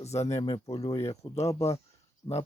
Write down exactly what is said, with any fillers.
за ними полює худоба на